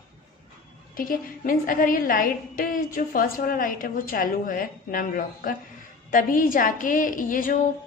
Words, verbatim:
ठीक है। मीन्स अगर ये लाइट जो फर्स्ट वाला लाइट है वो चालू है नम ब्लॉक का, तभी जाके ये जो